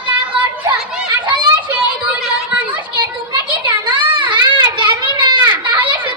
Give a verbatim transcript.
আসলে সেই দুইজন মানুষকে তোমরা কি জানো? না, জানি না। তাহলে